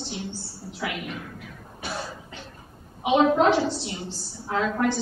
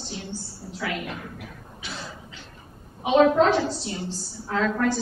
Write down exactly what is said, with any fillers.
teams and training. Our project teams are quite